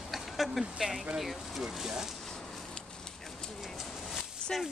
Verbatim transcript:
Thank I'm gonna you. Do a guess. So